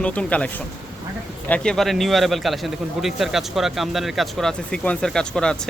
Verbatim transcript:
নতুন কালেকশন, একেবারে new arrival collection. দেখুন বুটিক্সের কাজ করা, কামদানের কাজ করা আছে, সিকোয়েন্সের কাজ করা আছে।